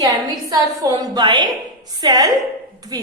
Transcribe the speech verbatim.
Gametes are formed by cell division.